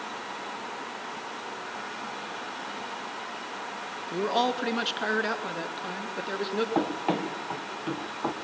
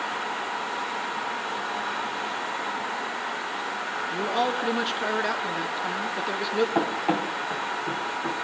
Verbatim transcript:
We were all pretty much tired out by that time, but there was no